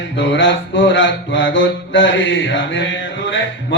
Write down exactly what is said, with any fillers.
दूरस्फुरत्वगुत्तरीयमे